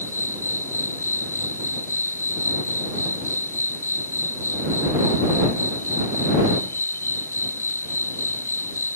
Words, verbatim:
(no speech)